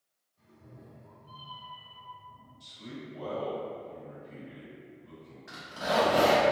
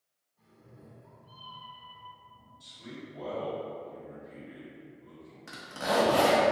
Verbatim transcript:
Sleep well, he repeated, looking